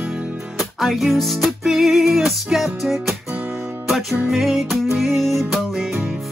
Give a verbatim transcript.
I used to be a skeptic, but you're making me believe.